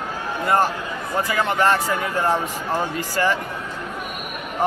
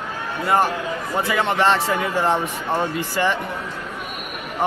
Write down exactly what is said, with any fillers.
You know, once I got my backs, I knew that I was I would be set.